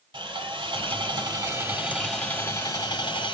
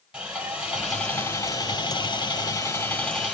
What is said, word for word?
(no speech)